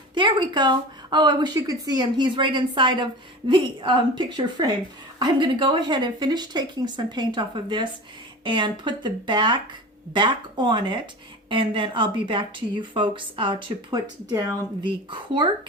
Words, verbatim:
There we go. Oh, I wish you could see him. He's right inside of the um, picture frame. I'm going to go ahead and finish taking some paint off of this and put the back back on it. And then I'll be back to you folks uh, to put down the cork